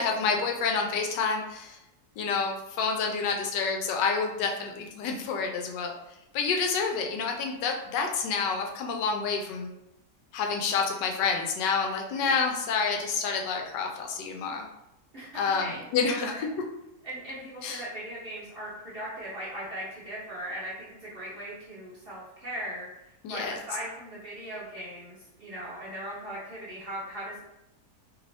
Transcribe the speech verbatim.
I have my boyfriend on FaceTime, you know, phones on Do Not Disturb, so I will definitely plan for it as well. But you deserve it, you know, I think that that's now, I've come a long way from having shots with my friends. Now I'm like, no, sorry, I just started Lara Croft, I'll see you tomorrow. Um, you know? and, and people say that video games aren't productive. I, I beg to differ, and I think it's a great way to self-care. But yes. Aside from the video games, you know, and their own productivity, how, how does